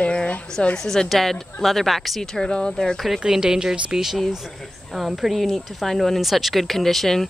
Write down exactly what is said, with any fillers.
there. So this is a dead leatherback sea turtle. They're a critically endangered species. Um, pretty unique to find one in such good condition.